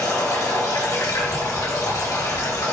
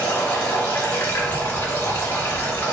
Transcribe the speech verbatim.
(no speech)